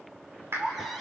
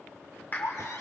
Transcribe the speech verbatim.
(no speech)